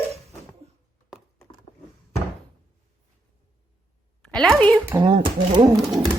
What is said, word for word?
I love you.